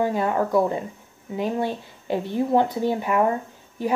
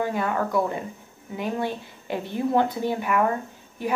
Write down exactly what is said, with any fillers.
out are golden. Namely, if you want to be in power,